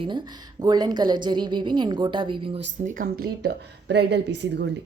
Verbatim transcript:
Golden colour zari weaving and gota weaving వస్తుంది. Complete bridal piece ఇదిగోండి.